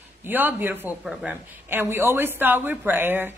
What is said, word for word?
your beautiful program. And we always start with prayer.